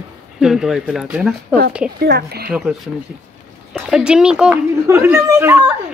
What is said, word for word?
चलो दवाई पिलाते हैं ना। ओके पिलाते हैं। और जिम्मी को